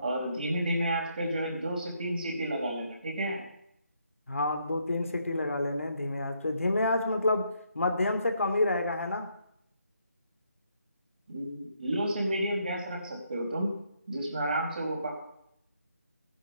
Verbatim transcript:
और धीमे धीमे आंच पे जो है दो से तीन सीटी लगा लेना, ठीक है। हाँ, दो तीन सीटी लगा लेने धीमे आंच पे। धीमे आंच मतलब मध्यम से कम ही रहेगा, है ना। लो से मीडियम गैस रख सकते हो तुम, जिसमें आराम से वो